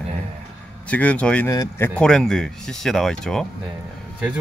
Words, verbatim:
네. 지금 저희는 에코랜드 네. 씨씨에 나와 있죠. 네. 제주